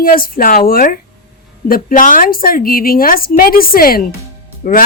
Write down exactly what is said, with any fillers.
us flower. The plants are giving us medicine.